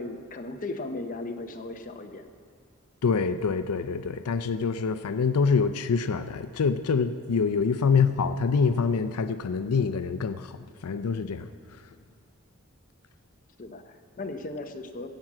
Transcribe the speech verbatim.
可能这方面压力会稍微小一点。对对对对对，但是就是反正都是有取舍的，这这有有一方面好，他另一方面他就可能另一个人更好，反正都是这样。是的，那你现在是所